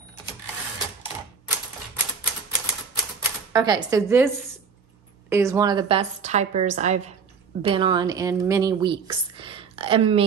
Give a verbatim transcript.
Okay, so this is one of the best typers I've been on in many weeks. Amazing.